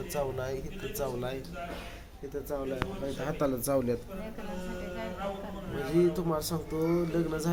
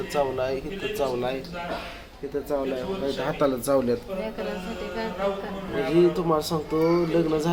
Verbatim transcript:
चावलाय इथं चावलाय इथं चावलाय हाताला चावल्यात. म्हणजे तुम्हाला सांगतो लग्न झालं